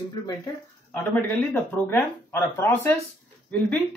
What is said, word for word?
implemented, automatically the program or a process will be